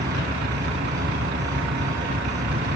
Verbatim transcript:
(no speech)